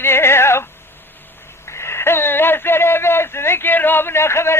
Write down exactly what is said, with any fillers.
لسر بس ذكر ربنا خبر